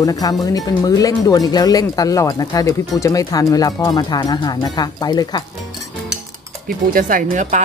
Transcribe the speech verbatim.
นะคะมื้อนี้เป็นมื้อเร่งด่วนอีกแล้วเร่งตลอดนะคะเดี๋ยวพี่ปูจะไม่ทันเวลาพ่อมาทานอาหารนะคะไปเลยค่ะพี่ปูจะใส่เนื้อปลา